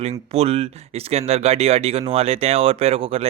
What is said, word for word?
पुल, इसके अंदर गाड़ी वाड़ी को नुआ लेते हैं और पैरों को कर लेते हैं